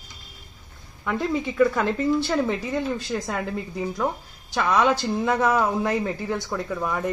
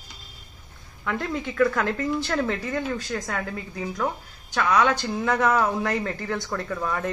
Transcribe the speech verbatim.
అంటే మీకు ఇక్కడ కనిపించని మెటీరియల్ యూస్ చేశానండి మీకు దీంట్లో చాలా చిన్నగా ఉన్నాయి మెటీరియల్స్ కూడా ఇక్కడ వాడే